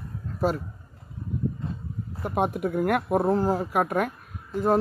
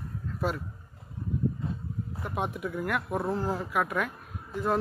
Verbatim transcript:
பாரு பார்த்துட்டு இருக்கிறீங்க. ஒரு ரூம் காட்டுறேன். இது வந்து